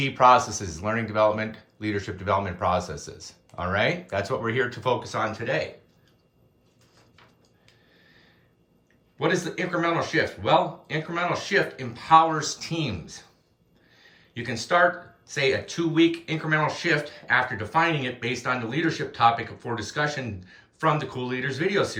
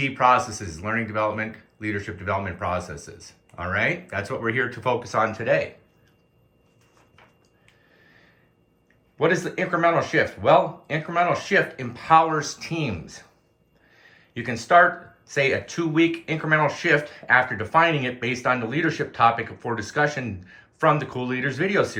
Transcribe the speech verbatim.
processes, learning development, leadership development processes. All right, that's what we're here to focus on today. What is the incremental shift? Well, incremental shift empowers teams. You can start, say, a two-week incremental shift after defining it based on the leadership topic for discussion from the Cool Leaders video series.